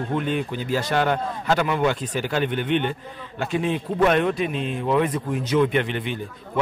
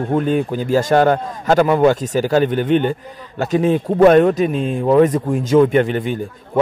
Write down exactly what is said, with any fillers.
shughuli, kwenye biashara, hata mambo ya kiserikali vile vile, lakini kubwa yote ni waweze kuenjoy pia vile vile.